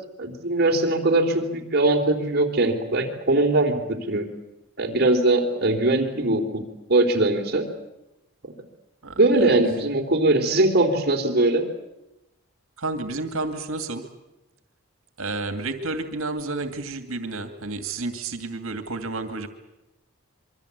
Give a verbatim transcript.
bizim üniversitenin o kadar çok büyük bir avantajı yok yani. Belki konumundan götürüyor. Yani biraz da e, güvenlikli bir okul. Bu açıdan güzel. Ha, Böyle yani evet. bizim okul böyle. Sizin kampüs nasıl böyle? Kanka bizim kampüs nasıl? Ee, rektörlük binamız zaten küçücük bir bina. Hani sizinkisi gibi böyle kocaman kocaman